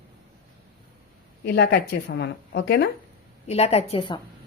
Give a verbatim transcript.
ఇలా కట్ చేసాం మనం. ఓకేనా, ఇలా కట్ చేసాం.